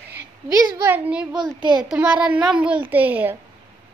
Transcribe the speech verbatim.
बीस बार नहीं बोलते, तुम्हारा नाम बोलते हैं।